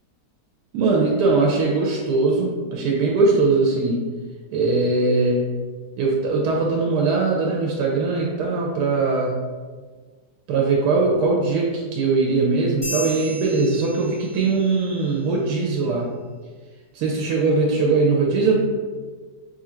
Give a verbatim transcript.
Mano, então, eu achei gostoso, achei bem gostoso, assim. É, Eu, eu tava dando uma olhada, né, no Instagram e tal, pra, pra ver qual, qual dia que, que eu iria mesmo e tal, e aí beleza. Só que eu vi que tem um rodízio lá. Não sei se tu chegou a ver, tu chegou aí no rodízio?